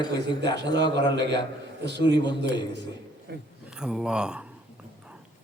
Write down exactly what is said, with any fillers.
কইছেন যে আসা যাওয়া করার লাগা চুরি বন্ধ হয়ে গেছে। আল্লাহ